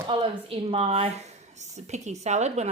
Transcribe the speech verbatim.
olives in my picky salad when